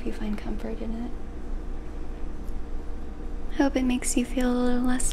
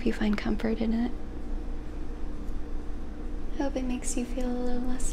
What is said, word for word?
you find comfort in it. Hope it makes you feel a little less